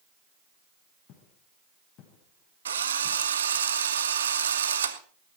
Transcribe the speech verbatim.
(no speech)